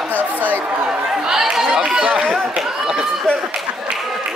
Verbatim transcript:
Outside. Outside.